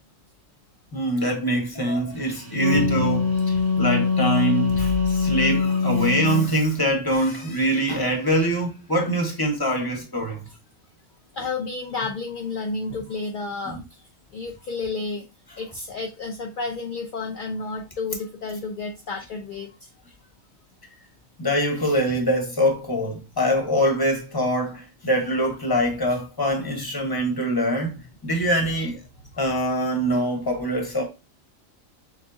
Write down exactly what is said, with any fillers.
Hmm, that makes sense. It's easy to let time slip away on things that don't really add value. What new skills are you exploring? I have been dabbling in learning to play the ukulele. It's uh, surprisingly fun and not too difficult to get started with. The ukulele, that's so cool. I've always thought that looked like a fun instrument to learn. Do you any uh, know popular songs?